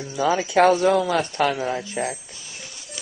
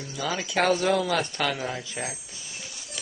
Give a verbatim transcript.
Not a calzone last time that I checked.